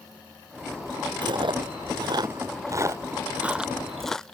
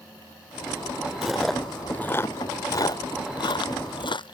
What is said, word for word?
(no speech)